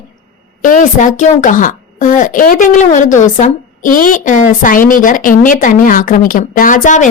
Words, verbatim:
ऐसा क्यों कहा? ഏതെങ്കിലും ഒരു ദിവസം ഈ സൈനികർ എന്നെ തന്നെ ആക്രമിക്കും. രാജാവ്